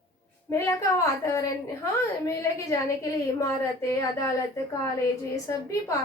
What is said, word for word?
मेला का वातावरण, हाँ, मेले के जाने के लिए इमारतें, अदालत, कॉलेज, ये सब भी